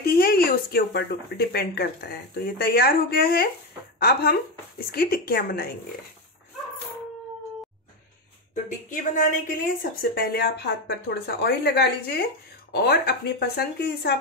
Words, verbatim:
है ये उसके ऊपर डिपेंड करता है। तो ये तैयार हो गया है, अब हम इसकी टिक्कियां बनाएंगे। तो टिक्की बनाने के लिए सबसे पहले आप हाथ पर थोड़ा सा ऑयल लगा लीजिए और अपनी पसंद के हिसाब